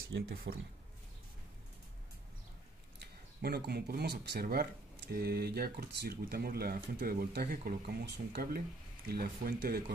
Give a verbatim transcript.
siguiente forma. Bueno, como podemos observar, eh, ya cortocircuitamos la fuente de voltaje, colocamos un cable y la fuente de corriente